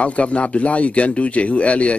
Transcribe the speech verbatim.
Al Governor Abdullahi Ganduje, who earlier